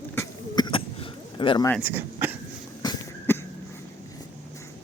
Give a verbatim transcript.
Вірменськ.